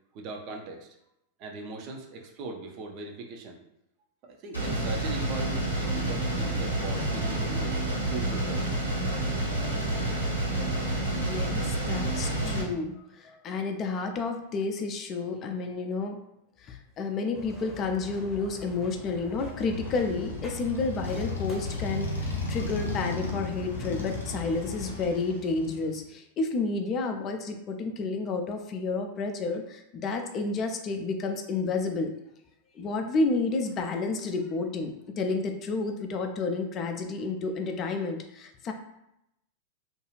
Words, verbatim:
without context, and the emotions explode before verification. I think it's such an important because it's not just for people to know, but to trust. Yes, that's true. And at the heart of this issue, I mean, you know, uh, many people consume news emotionally, not critically. A single viral post can trigger panic or hatred, but silence is very dangerous. If media avoids reporting killing out of fear or pressure, that injustice becomes invisible. What we need is balanced reporting, telling the truth without turning tragedy into entertainment.